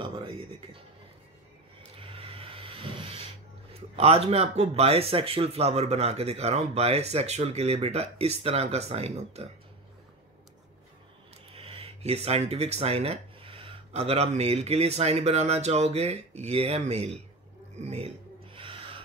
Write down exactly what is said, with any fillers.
Flower है, ये देखें। आज मैं आपको बायसेक्सुअल फ्लावर बना के दिखा रहा हूं। बायसेक्सुअल के लिए बेटा इस तरह का साइन होता है, ये साइंटिफिक साइन है। अगर आप मेल के लिए साइन बनाना चाहोगे, ये है मेल मेल